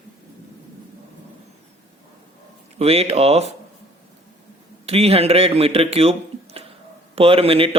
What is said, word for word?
weight of three hundred meter cube per minute